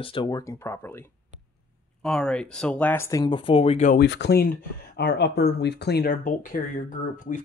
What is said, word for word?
still working properly. Alright, so last thing before we go, we've cleaned our upper, we've cleaned our bolt carrier group, we've